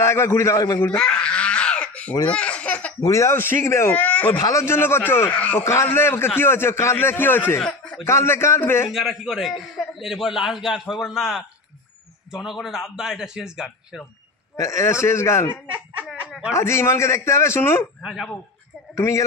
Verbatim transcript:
একবার ঘুরি দাও, একবার ঘুরি দাও, ঘুরি দাও, ঘুরি দাও, শিখবে ও, ওর ভালোর জন্য করছো। ও কাঁদলে কি হয়েছে, কাঁদলে কি হয়েছে, কাঁদলে কাঁদবে। কি করে এরপর লাস্ট গান সবাই না জনগণের আবদার, এটা শেষ গান, সেরকম এটা শেষ গান। আজ ইমানকে দেখতে হবে, শুনু। হ্যাঁ যাবো, তুমি